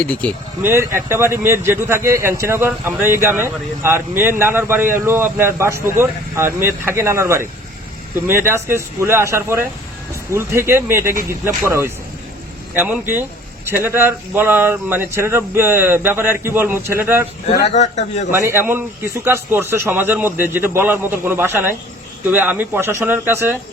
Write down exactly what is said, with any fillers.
এদিকে মেয়ের একটা বাড়ি, মেয়ের জেঠু থাকে এনসিনগর, আমরা এই গ্রামে, আর মেয়ের নানার বাড়ি হলো আপনার বাসপুকুর, আর মেয়ে থাকে নানার বাড়ি। তো মেয়েটা আজকে স্কুলে আসার পরে স্কুল থেকে মেয়েটাকে কিডন্যাপ করা হয়েছে। এমনকি ছেলেটার বলার মানে ছেলেটার ব্যাপারে আর কি বলবো, ছেলেটা মানে এমন কিছু কাজ করছে সমাজের মধ্যে যেটা বলার মতন কোনো ভাষা নাই। তবে আমি প্রশাসনের কাছে